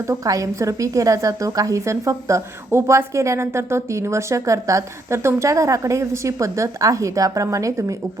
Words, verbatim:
तो कायमस्वरूपी केला जातो. काही जण फक्त उपवास केल्यानंतर तो तीन वर्ष करतात. तर तुमच्या घराकडे जशी पद्धत आहे त्याप्रमाणे तुम्ही उपवास